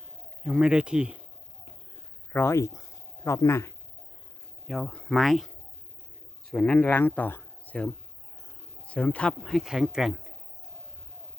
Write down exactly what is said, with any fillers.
ยังไม่ได้ที่รออีกรอบหน้าเดี๋ยวไม้ส่วนนั้นล้างต่อเสริมเสริมทับให้แข็งแกร่ง